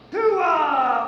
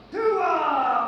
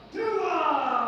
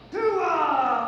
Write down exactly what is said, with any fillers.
Two